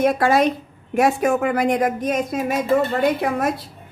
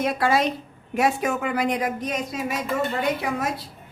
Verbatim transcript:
ये कढ़ाई गैस के ऊपर मैंने रख दिया। इसमें मैं दो बड़े चम्मच